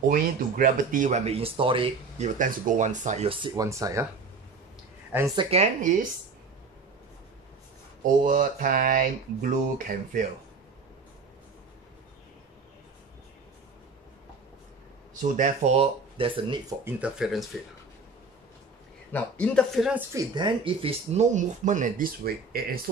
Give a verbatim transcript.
owing to gravity, when we install it, it will tend to go one side, it will sit one side. Huh? And second is, over time, glue can fail. So therefore, there's a need for interference fit. Now, interference fit, then if it's no movement in this way, it is so